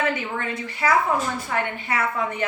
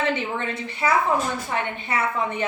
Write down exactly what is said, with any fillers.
seventy. We're going to do half on one side and half on the other.